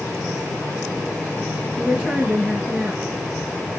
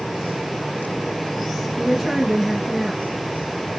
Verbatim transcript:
He returned in half an hour.